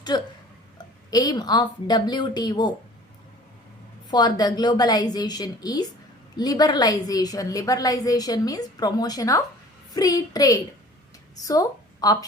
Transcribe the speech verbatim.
aim of W T O for the globalization is liberalization. Liberalization means promotion of free trade. So option